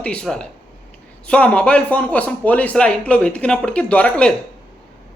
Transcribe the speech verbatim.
తీసుకురాలేదు. సో ఆ mobile phone కోసం పోలీసులు ఆ ఇంట్లో వెతికినప్పటికీ దొరకలేదు.